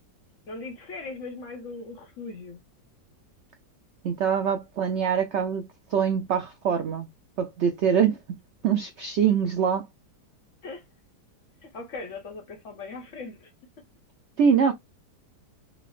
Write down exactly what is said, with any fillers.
Não digo de férias, mas mais um, um refúgio. Então estava a planear a casa de sonho para a reforma, para poder ter uns peixinhos lá. Ok, já estás a pensar bem à frente. Sim, não.